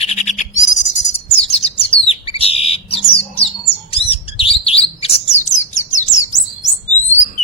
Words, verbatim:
(no speech)